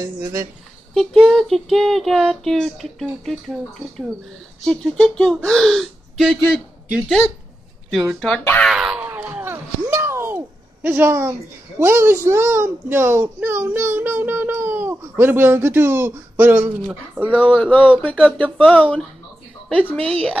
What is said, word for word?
No! Islam! Well, Islam! No, no, no, no, no, no! What are we gonna do? Hello, hello, pick up the phone! It's me!